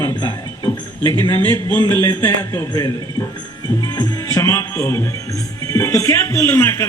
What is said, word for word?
होता है, लेकिन हम एक बूंद लेते हैं तो फिर समाप्त हो गए। तो क्या तुलना कर